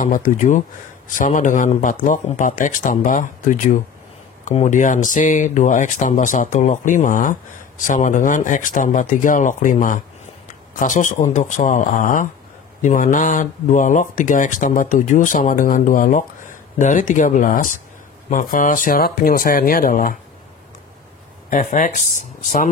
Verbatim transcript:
tambah tujuh sama dengan empat log empat X tambah tujuh. Kemudian C dua X tambah satu log lima sama dengan X tambah tiga log lima. Kasus untuk soal A, di mana dua log tiga X tambah tujuh sama dengan dua log dari tiga belas, maka syarat penyelesaiannya adalah f(x) sama